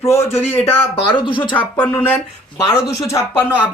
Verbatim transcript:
pro যদি এটা বারো দুশো ছাপ্পান্ন নেন, বারো দুশো ছাপ্পান্ন